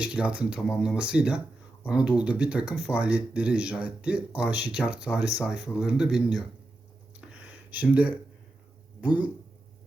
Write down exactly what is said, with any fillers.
teşkilatını tamamlamasıyla Anadolu'da bir takım faaliyetleri icra ettiği aşikar tarih sayfalarında biliniyor. Şimdi bu